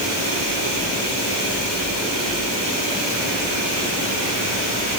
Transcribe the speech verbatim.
(no speech)